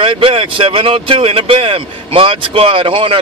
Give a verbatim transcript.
Right back, seven oh two in the B A M. Mod Squad, Horner.